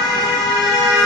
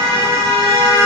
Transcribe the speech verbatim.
(no speech)